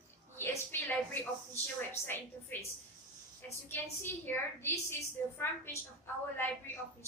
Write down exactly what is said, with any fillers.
the S P Library official website interface. As you can see here, this is the front page of our library official